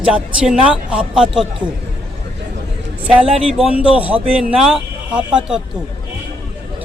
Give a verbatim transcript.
যাচ্ছে না আপাতত, স্যালারি বন্ধ হবে না আপাতত।